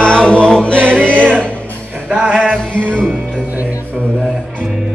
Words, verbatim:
I won't let in, and I have you to thank for that.